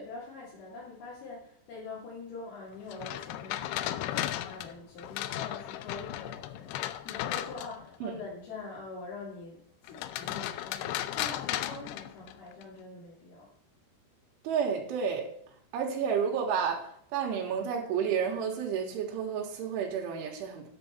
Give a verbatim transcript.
不要伤害其他人。当你发现在一段婚姻中啊，你有了喜欢的人，你首先要去做一个，你不会说啊，我冷战啊，我让你自己去双重伤害，这样真的没必要。对对，而且如果把伴侣蒙在鼓里，然后自己去偷偷私会，这种也是很